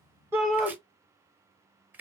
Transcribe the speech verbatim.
(no speech)